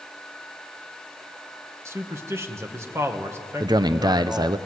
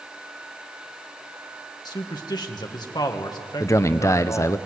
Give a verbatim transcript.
Superstitions of his followers. The drumming died as I looked.